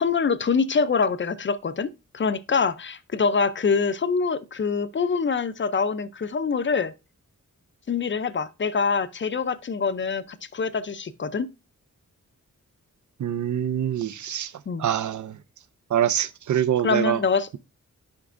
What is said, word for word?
선물로 돈이 최고라고 내가 들었거든. 그러니까 그 너가 그 선물 그 뽑으면서 나오는 그 선물을 준비를 해봐. 내가 재료 같은 거는 같이 구해다 줄 수 있거든. 음, 음. 아, 알았어. 그리고 그러면 내가, 너가 수-